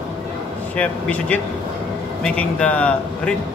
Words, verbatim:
Chef Biswajit making the